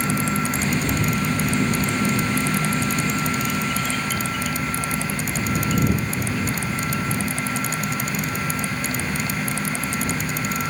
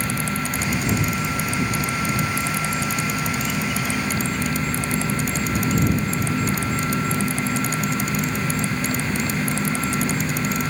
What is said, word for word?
(no speech)